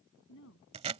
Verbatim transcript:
No